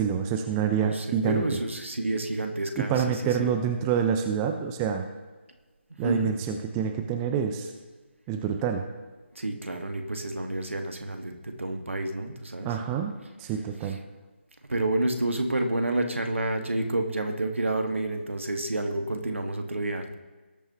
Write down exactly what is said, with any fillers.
O sea, es un área sí, gigante. Pero eso sí es gigantesca. Y para sí, meterlo sí, sí. dentro de la ciudad, o sea, la dimensión que tiene que tener es, es brutal. Sí, claro, y pues es la Universidad Nacional de, de todo un país, ¿no? ¿Tú sabes? Ajá, sí, total. Pero bueno, estuvo súper buena la charla, Jacob. Ya me tengo que ir a dormir, entonces si algo continuamos otro día.